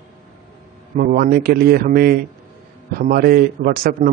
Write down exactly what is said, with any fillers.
मंगवाने के लिए हमें हमारे व्हाट्सएप नंबर